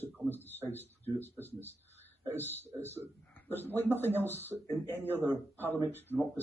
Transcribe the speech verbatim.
It promised the South to do its business. It's, it's, there's like nothing else in any other parliamentary democracy